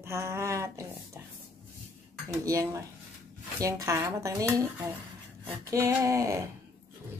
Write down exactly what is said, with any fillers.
พาดเออจ้ะเอียงหน่อยเอียงขามาทางนี้โอเค